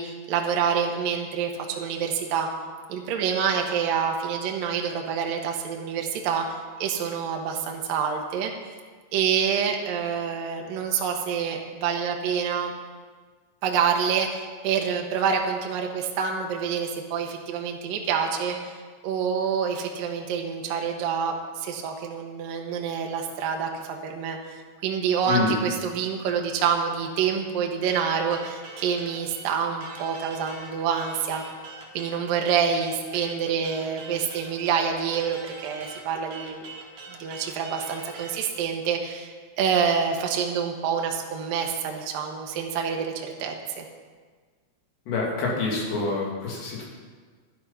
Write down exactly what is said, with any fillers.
lavorare mentre faccio l'università. Il problema è che a fine gennaio dovrò pagare le tasse dell'università e sono abbastanza alte e, ehm, non so se vale la pena pagarle per provare a continuare quest'anno per vedere se poi effettivamente mi piace o effettivamente rinunciare già se so che non non è la strada che fa per me. Quindi ho anche Mh. questo vincolo, diciamo, di tempo e di denaro che mi sta un po' causando ansia. Quindi non vorrei spendere queste migliaia di euro, perché si parla di di una cifra abbastanza consistente, ehm, facendo un po' una scommessa, diciamo, senza avere delle certezze. Beh, capisco questa situ